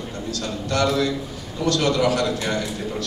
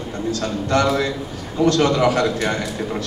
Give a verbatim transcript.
También salen tarde. ¿Cómo se va a trabajar este, este próximo?